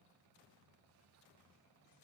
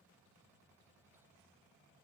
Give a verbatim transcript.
(no speech)